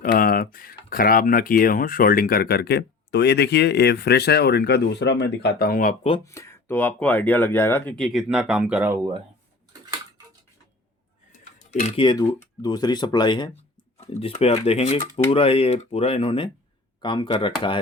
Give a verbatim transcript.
ख़राब ना किए हों शोल्डिंग कर करके। तो ये देखिए ये फ्रेश है और इनका दूसरा मैं दिखाता हूँ आपको, तो आपको आइडिया लग जाएगा कि, कि कितना काम करा हुआ है। इनकी ये दू, दूसरी सप्लाई है जिस पे आप देखेंगे पूरा ये पूरा इन्होंने काम कर रखा है।